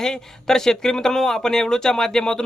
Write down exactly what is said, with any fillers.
आहे। तर शेतकरी मित्रांनो, आपण या व्हिडिओच्या माध्यमातून